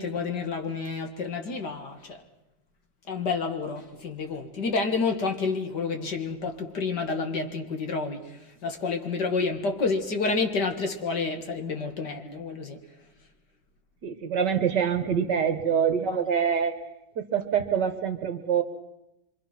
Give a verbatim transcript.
se vuoi tenerla come alternativa, cioè, è un bel lavoro, in fin dei conti. Dipende molto anche lì, quello che dicevi un po' tu prima, dall'ambiente in cui ti trovi. La scuola in cui mi trovo io è un po' così, sicuramente in altre scuole sarebbe molto meglio, quello sì. Sì, sicuramente c'è anche di peggio, diciamo che questo aspetto va sempre un po'